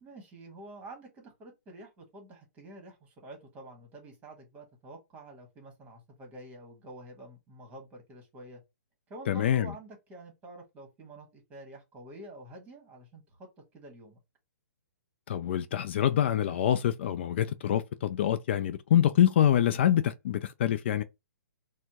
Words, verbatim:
ماشي، هو عندك كده خريطة الرياح بتوضح اتجاه الرياح وسرعته طبعًا، وده بيساعدك بقى تتوقع لو في مثلًا عاصفة جاية والجو هيبقى م مغبّر كده شوية، كمان برضه تمام. عندك يعني بتعرف لو في مناطق فيها رياح قوية أو هادية علشان تخطط كده ليومك. طب والتحذيرات بقى عن العواصف أو موجات التراب في التطبيقات يعني بتكون دقيقة والّا ساعات بتخ بتختلف يعني؟